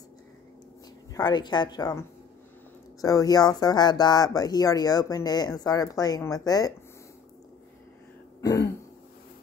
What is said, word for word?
try to catch them. So he also had that, but he already opened it and started playing with it.